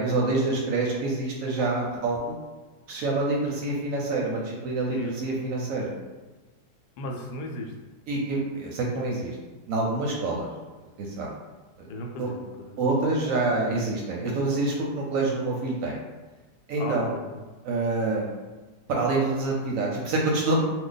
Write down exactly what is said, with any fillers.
Mas ou desde as creches que exista já algo que se chama literacia financeira, uma disciplina de literacia financeira. Mas isso não existe. E que eu sei que não existe. Em algumas escolas, atenção. Eu nunca vi. O outras já existem. Eu estou a dizer isto porque no colégio do meu filho tem. Então, Ah, hã, para além das atividades, por isso é que eu te estou